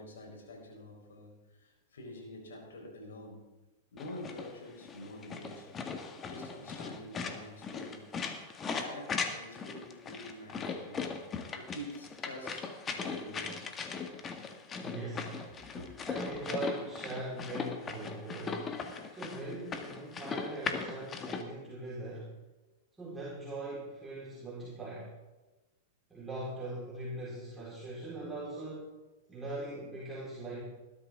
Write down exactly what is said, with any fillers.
satisfaction of uh, finishing a chapter alone. No one expects you to Yes, I would like to share a very important story. So very beautiful. Finally, I enjoyed singing together. So that joy feels multiplied. Laughter replaces frustration, and also learning becomes light.